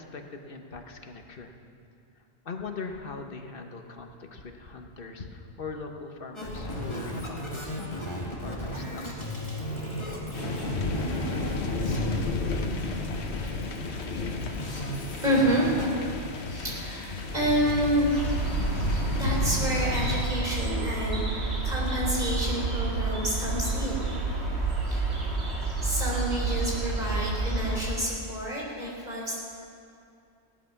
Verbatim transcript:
unexpected impacts can occur. I wonder how they handle conflicts with hunters or local farmers who rely on hunting or livestock. Mm-hmm. And that's where education and compensation programs comes in. Some regions provide financial support if livestock